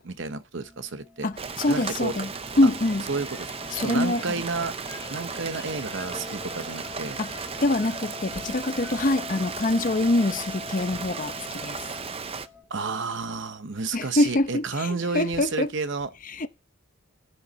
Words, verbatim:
みたいなことですか？それって。あ、そうですそうです。うんうん。あ、そういうことですか。その難解な難解な映画が好きとかじゃなくて。あ、ではなくて、どちらかというと、はい、あの感情移入する系の方が好きです。ああ、難しい。え、感情移入する系の